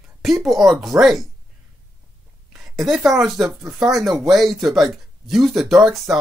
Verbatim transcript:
People are great. If they found to find a way to like use the dark side